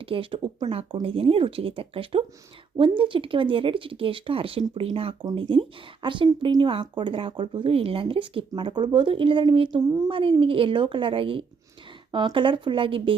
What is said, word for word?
ಚಿಟಿಕೆಯಷ್ಟು ಉಪ್ಪನ್ನು ಹಾಕ್ಕೊಂಡಿದ್ದೀನಿ, ರುಚಿಗೆ ತಕ್ಕಷ್ಟು. ಒಂದು ಚಿಟಿಕೆ ಒಂದು ಎರಡು ಚಿಟಿಕೆಯಷ್ಟು ಅರಿಶಿನ ಪುಡಿನ ಹಾಕ್ಕೊಂಡಿದ್ದೀನಿ. ಅರಿಶಿನ ಪುಡಿ ನೀವು ಹಾಕ್ಕೊಡಿದ್ರೆ ಹಾಕ್ಕೊಳ್ಬೋದು, ಇಲ್ಲಾಂದರೆ ಸ್ಕಿಪ್ ಮಾಡ್ಕೊಳ್ಬೋದು. ಇಲ್ಲಾಂದರೆ ನಿಮಗೆ ತುಂಬಾ ನಿಮಗೆ ಯೆಲ್ಲೋ ಕಲರಾಗಿ ಕಲರ್ಫುಲ್ಲಾಗಿ ಬೇಕು